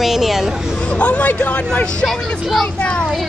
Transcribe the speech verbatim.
Iranian. Oh my god, my showing is right now!